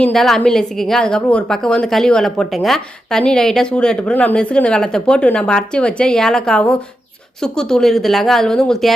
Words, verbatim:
இருந்தாலும் அம்மியில் நெசுக்கிங்க. அதுக்கப்புறம் ஒரு பக்கம் வந்து களி வேலை போட்டுங்க. தண்ணி லைட்டாக சூடு எடுத்து பிறகு நம்ம நெசுக்கின வெள்ளத்தை போட்டு நம்ம அரைச்சி வச்ச ஏலக்காவும் சுக்கு தூள் இருக்குது இல்லைங்க, அதில் வந்து உங்களுக்கு